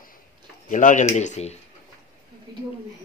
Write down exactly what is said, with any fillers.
जलाओ जल्दी से।